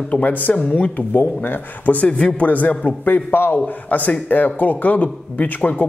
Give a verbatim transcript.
moeda, isso é muito bom, né? Você viu, por exemplo, o PayPal assim, é, colocando Bitcoin como